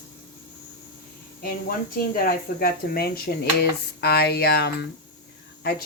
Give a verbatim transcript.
And one thing that I forgot to mention is I um,